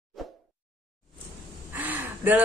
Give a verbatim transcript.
Udah